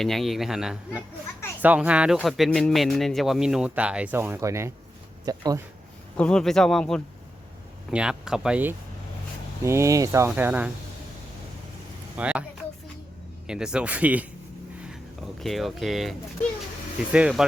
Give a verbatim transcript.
เป็นยังอีกนะฮะนะส่องหาดูคอยเป็นเมนเมนเนี่ยจะว่ามีหนูตายส่องให้คอยนะจะโอ้ยพุ่นพุ่นไปส่องวางพุ่นยับเข้าไปนี่ส่องแถวนะไว้เห็นแต่โซฟีโอเคโอเคซีเซอร์